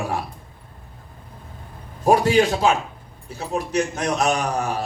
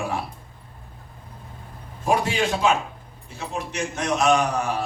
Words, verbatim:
forty years apart. Ika-fortieth na yung uh,